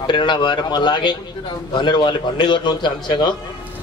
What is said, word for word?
प्रेरणा भएर म लागे भनेर उहाँले भन्ने गर्नुहुन्थ्यो हामीसँग।